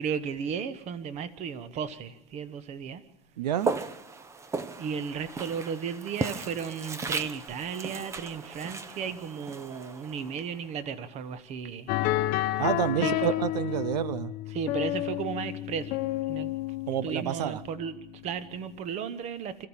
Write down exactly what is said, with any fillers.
creo que diez fue donde más estuvimos, doce, diez, doce días. ¿Ya? Y el resto de los otros diez días fueron tres en Italia, tres en Francia y como uno y medio en Inglaterra, fue algo así. Ah, también se fueron hasta Inglaterra. Sí, pero ese fue como más expreso. Como por la pasada. Por, claro, estuvimos por Londres, las